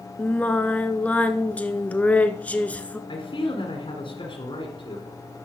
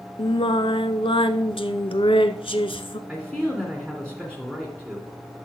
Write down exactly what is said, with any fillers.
My London Bridge is... I feel that I have a special right to.